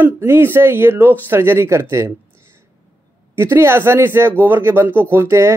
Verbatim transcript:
आसानी से ये लोग सर्जरी करते हैं, इतनी आसानी से गोबर के बंद को खोलते हैं